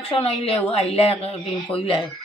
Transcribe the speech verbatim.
Sono ile wa ile din ko ile